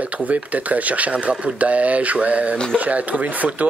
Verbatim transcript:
Trouver peut-être chercher un drapeau de Daesh, ouais, trouver une photo